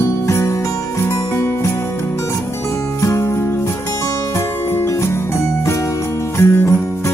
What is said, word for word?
(no speech)